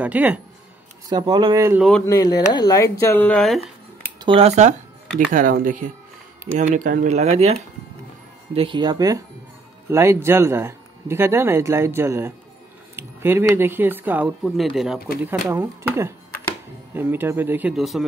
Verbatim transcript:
ठीक है। इसका प्रॉब्लम है लोड नहीं ले रहा है, लाइट जल रहा है, थोड़ा सा दिखा रहा हूँ। देखिए ये हमने करंट में लगा दिया, देखिए यहाँ पे लाइट जल रहा है, दिखा दे ना, लाइट जल रहा है, फिर भी देखिए इसका आउटपुट नहीं दे रहा। आपको दिखाता हूँ, ठीक है। मीटर पे देखिए दो सौ में